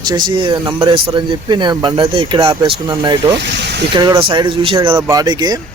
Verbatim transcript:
వచ్చేసి నంబర్ వేస్తారని చెప్పి నేను బండి అయితే ఇక్కడే ఆపేసుకున్నాను నైట్. ఇక్కడ కూడా సైడ్ చూసారు కదా బాడీకి